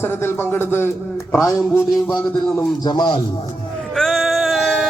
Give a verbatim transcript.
മത്സരത്തിൽ പങ്കെടുത്ത് പ്രായം കൂടിയ വിഭാഗത്തിൽ നിന്നും ജമാൽ